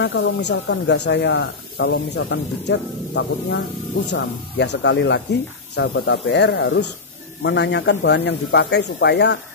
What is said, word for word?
Nah, kalau misalkan nggak saya, kalau misalkan dicet takutnya kusam. Ya sekali lagi sahabat A B R harus menanyakan bahan yang dipakai supaya